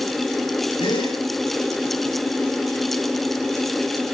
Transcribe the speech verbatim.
(no speech)